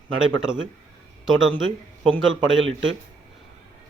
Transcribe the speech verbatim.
நடைபெற்றது. தொடர்ந்து பொங்கல் படையலிட்டு